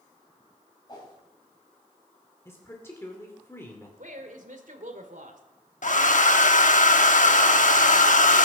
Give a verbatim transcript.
is particularly free. Where is Mister Wilberfloss?